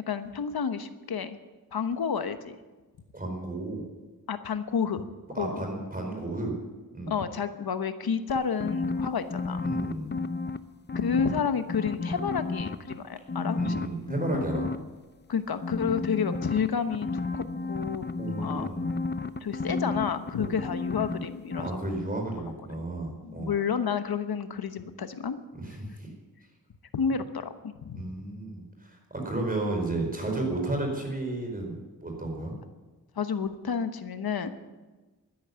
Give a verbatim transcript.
약간 상상하기 쉽게 반고흐 알지? 광고. 아 반고흐. 아 반 반고흐. 음. 어, 자 막 왜 귀 자른 그 화가 있잖아. 음. 그 사람이 그린 해바라기 그림 알아 혹시? 음, 해바라기 알아. 그러니까 그 되게 막 질감이 두껍고 뭔가 되게 세잖아. 그게 다 유화 그림이라서. 아, 그 유화 그림이구나. 어. 물론 나는 그렇게는 그리지 못하지만 흥미롭더라고. 음. 아 그러면 이제 자주 못하는 취미는 어떤 거야? 자주 못하는 취미는